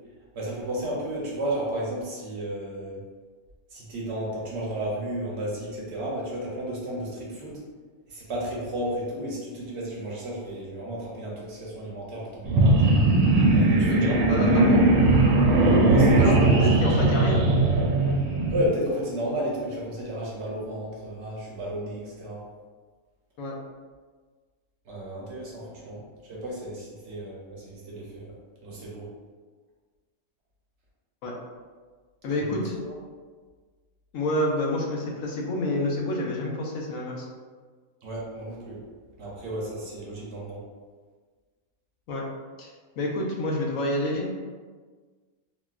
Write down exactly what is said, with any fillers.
Bah, ça me fait penser un peu, tu vois, genre par exemple, si, euh, si t'es dans, quand tu marches dans la rue en Asie, et cetera, bah, tu vois, t'as plein de stands de street food, et c'est pas très propre et tout, et si tu te dis, vas-y, je vais manger ça, je vais, je vais vraiment attraper une intoxication alimentaire, je vais tomber malade. Euh, tu fais quoi? Bah, totalement. Bah, c'est Alors juste, qu'on se dit en fait, il n'y a rien. ouais, peut-être qu'en fait c'est normal et tout, mais tu vas commencer à dire, ah, j'ai mal au ventre, ah, je suis ballonné, et cetera. Ouais. Euh, intéressant, franchement. Je savais pas que ça existait, euh, ça existait l'effet euh, nocebo. Ouais. Mais écoute, moi, bah, moi je connaissais placebo, mais nocebo, j'avais jamais pensé, c'est l'inverse. Ouais, moi non plus. Mais après, ouais, ça c'est logique dans le nom. Ouais. Bah écoute, moi je vais devoir y aller.